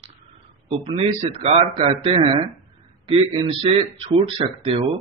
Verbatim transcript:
उपनिषदकार कहते हैं कि इनसे छूट सकते हो,